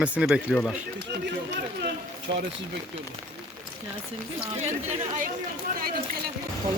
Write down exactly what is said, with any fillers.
bekliyorlar. Çaresiz bekliyorlar. Yasemin sağ olun.